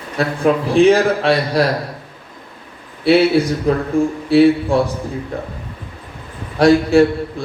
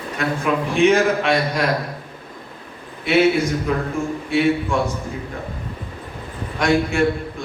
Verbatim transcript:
And from here I have A is equal to A cos theta. I kept